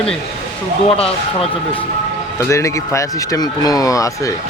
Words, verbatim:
দোয়াটা ছড়াইছে বেশি। তাদের এনে কি ফায়ার সিস্টেম কোনো আছে?